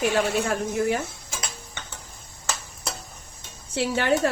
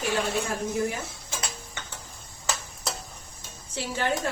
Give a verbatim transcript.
तेलामध्ये घालून घेऊया. शेंगदाणे